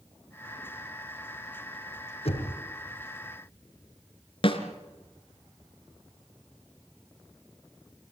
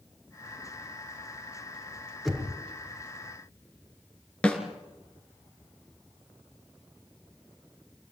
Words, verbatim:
(no speech)